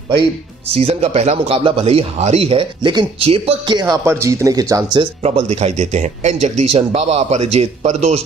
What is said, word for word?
भाई सीजन का पहला मुकाबला भले ही हारी है, लेकिन चेपक के यहाँ पर जीतने के चांसेस प्रबल दिखाई देते हैं। एन जगदीशन, बाबा अपराजित, परदोष